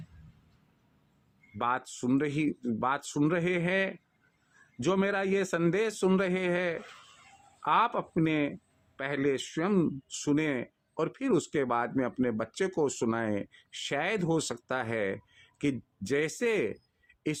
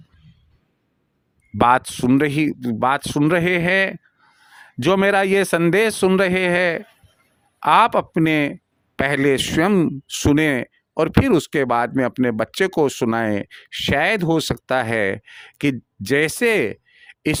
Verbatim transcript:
बात सुन रही बात सुन रहे हैं, जो मेरा ये संदेश सुन रहे हैं, आप अपने पहले स्वयं सुने और फिर उसके बाद में अपने बच्चे को सुनाएं। शायद हो सकता है कि जैसे इस